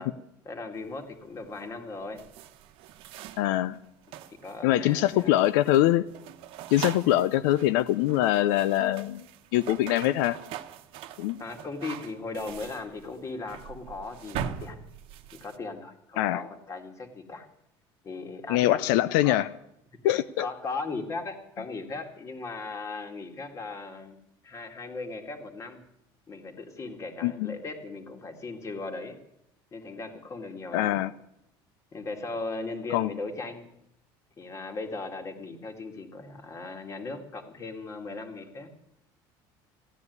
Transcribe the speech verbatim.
Tại là remote thì cũng được vài năm rồi. À. Có... Nhưng mà chính sách phúc lợi các thứ, chính sách phúc lợi các thứ thì nó cũng là là là như của Việt Nam hết ha. À, công ty thì hồi đầu mới làm thì công ty là không có gì tiền, chỉ có tiền thôi, không à. có cái chính sách gì cả. Thì nghe oách sẽ lắm thế nhỉ? có có nghỉ phép ấy, có nghỉ phép nhưng mà nghỉ phép là hai mươi ngày phép một năm, mình phải tự xin, kể cả lễ Tết thì mình cũng phải xin trừ vào đấy, nên thành ra cũng không được nhiều. À. Nên về sau nhân viên phải đấu tranh, thì là bây giờ là được nghỉ theo chương trình của nhà nước cộng thêm mười lăm ngày phép.